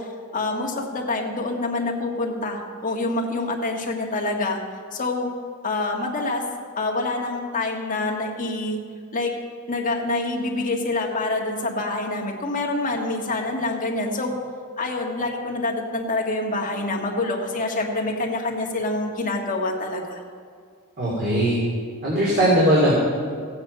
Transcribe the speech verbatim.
uh, most of the time doon naman napupunta kung yung, yung attention niya talaga. So, uh, madalas, uh, wala nang time na nai, like, naga, naibibigay sila para dun sa bahay namin. Kung meron man, minsanan lang, ganyan. So, ayun, lagi ko nadadatnan talaga yung bahay na magulo kasi nga syempre may kanya-kanya silang ginagawa talaga. Okay. Understandable naman